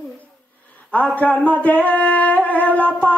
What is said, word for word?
Akan madela